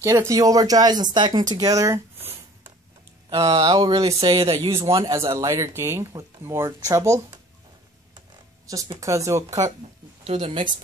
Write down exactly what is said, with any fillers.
get a few overdrives and stack them together. Uh, I would really say that use one as a lighter gain with more treble, just because it will cut through the mix